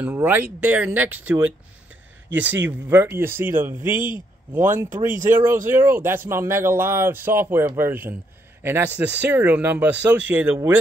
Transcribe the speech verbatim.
And right there next to it, you see you see the V one three zero zero. That's my Mega Live software version. And that's the serial number associated with